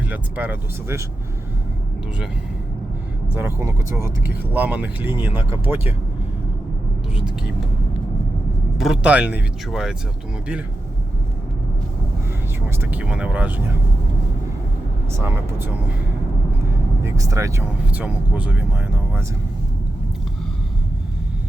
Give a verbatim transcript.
біля спереду сидиш, дуже за рахунок оцього таких ламаних ліній на капоті, дуже такий брутальний відчувається автомобіль. Чомусь такі в мене враження саме по цьому ікс три в цьому кузові маю на увазі.